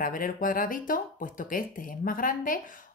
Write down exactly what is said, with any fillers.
Para ver el cuadradito, puesto que este es más grande,